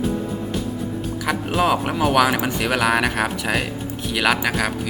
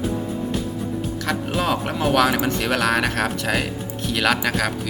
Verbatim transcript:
คัดลอกแล้วมาวางเนี่ยมันเสียเวลานะครับใช้คีย์ลัดนะครับ